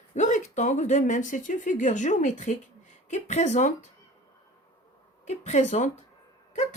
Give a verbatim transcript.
Le rectangle, de même, c'est une figure géométrique qui présente, qui présente quatre